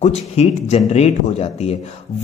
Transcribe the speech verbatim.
कुछ heat generate हो जाती है।